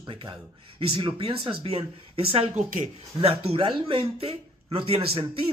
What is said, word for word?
pecado. Y si lo piensas bien, es algo que naturalmente no tiene sentido.